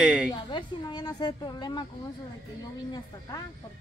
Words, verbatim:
Y a ver si no viene a ser problema con eso de que yo vine hasta acá.